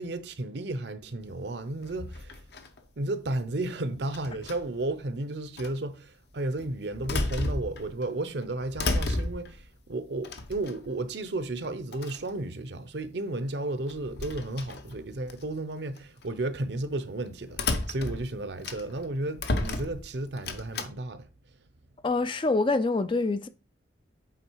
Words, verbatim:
也挺厉害，挺牛啊！你这你这胆子也很大呀。像我，我肯定就是觉得说，哎呀，这语言都不通，那我我就不我选择来加拿大是因为我我因为我我寄宿的学校一直都是双语学校，所以英文教的都是都是很好的，所以在沟通方面，我觉得肯定是不成问题的，所以我就选择来这。那我觉得你这个其实胆子还蛮大的。哦，是我感觉我对于